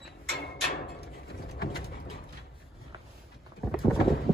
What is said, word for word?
(no speech)